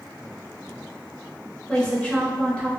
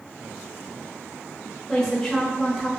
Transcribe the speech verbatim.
Place the chalk on top